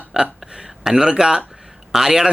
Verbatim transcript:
അൻവർക്ക Aryadan